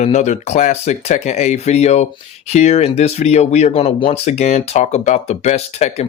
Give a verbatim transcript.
Another classic Tekken eight video. Here in this video, we are going to once again talk about the best Tekken